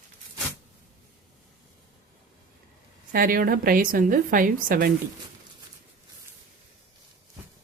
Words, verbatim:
சாரியோட ப்ரைஸ் வந்து five seventy.